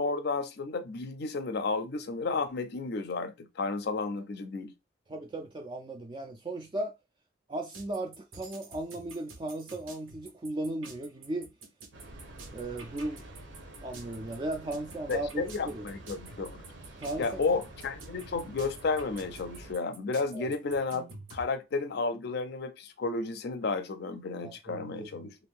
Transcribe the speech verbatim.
Orada aslında bilgi sınırı, algı sınırı Ahmet İngöz artık. Tanrısal anlatıcı değil. Tabii tabii tabii anladım. Yani sonuçta aslında artık tam o anlamıyla bir tanrısal anlatıcı kullanılmıyor gibi e, durum anlıyorum. Yani veya tanrısal anlatıcı yapmayı görüyor. Yani o kendini çok göstermemeye çalışıyor abi. Biraz geri plana, karakterin algılarını ve psikolojisini daha çok ön plana çıkarmaya çalışıyor.